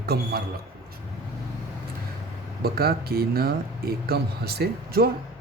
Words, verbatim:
એકમમાં લખવું છું. બકા કિન એકમ હશે. જો